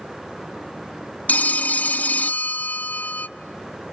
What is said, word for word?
(no speech)